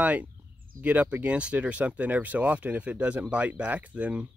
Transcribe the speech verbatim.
might get up against it or something every so often. If it doesn't bite back, then